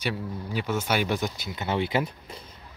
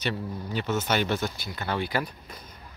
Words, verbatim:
nie pozostali bez odcinka na weekend.